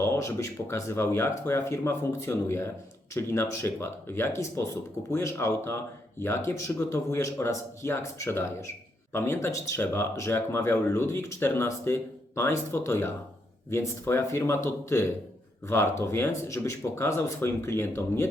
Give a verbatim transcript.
to, żebyś pokazywał, jak Twoja firma funkcjonuje, czyli na przykład w jaki sposób kupujesz auta, jakie przygotowujesz oraz jak sprzedajesz. Pamiętać trzeba, że jak mawiał Ludwik czternasty, państwo to ja, więc Twoja firma to Ty. Warto więc, żebyś pokazał swoim klientom nie